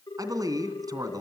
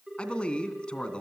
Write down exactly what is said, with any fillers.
I believe toward the